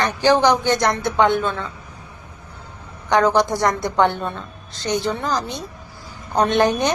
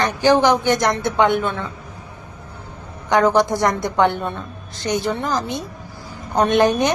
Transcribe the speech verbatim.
আর কেউ কাউকে জানতে পারলো না, কারো কথা জানতে পারলো না। সেই জন্য আমি অনলাইনে